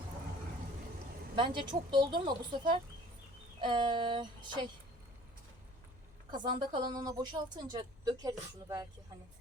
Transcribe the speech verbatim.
Bence çok doldurma bu sefer. Ee, şey kazanda kalan ona boşaltınca dökeriz şunu belki, hani